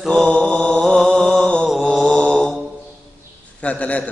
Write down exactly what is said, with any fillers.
ثلاثة